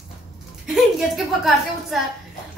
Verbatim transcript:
Jetzt gib mal gerade uns